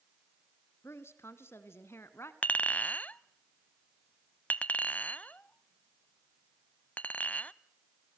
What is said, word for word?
Bruce, conscious of his inherent right.